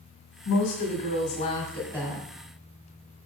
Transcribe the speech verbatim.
Most of the girls laughed at that.